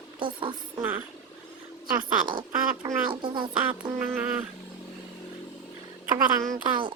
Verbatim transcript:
pieces na rosary para po maibigay sa ating mga kabarangay